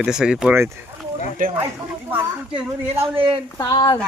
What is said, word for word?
ते सगळी पोरं आहेत.